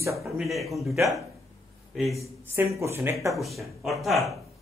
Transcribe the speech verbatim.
chapter মিলে এখন দুইটা এই সেম কোশ্চেন, একটা কোশ্চেন, অর্থাৎ